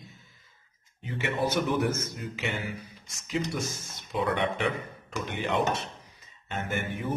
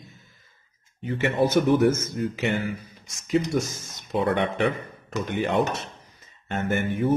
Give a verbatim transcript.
You can also do this. You can skip this power adapter totally out and then use